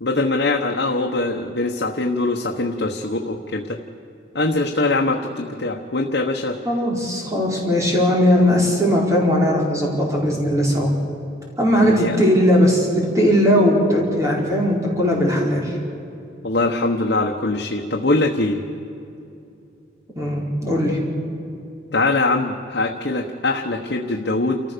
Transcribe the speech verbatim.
بدل ما أنا قاعد على القهوة أهو ب- بين الساعتين دول والساعتين بتوع السجق والكبدة، أنزل أشتغل يا عم على التوك توك بتاعي. وأنت يا باشا؟ خلاص خلاص ماشي، يعني نقسمها فاهم، وهنعرف نظبطها بإذن الله سوا. أهم حاجة يا تتقي الله، بس تتقي الله وت... يعني فاهم، وتاكلها بالحلال. والله الحمد لله على كل شيء. طب بقول لك إيه، مم. قول لي. تعالى يا عم هأكلك أحلى كبدة داوود